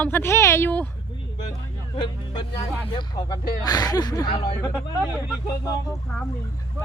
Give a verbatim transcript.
อมกันเท่อยู่เป็นเป็นเป็นยางเทปเขากันเท่อร่อย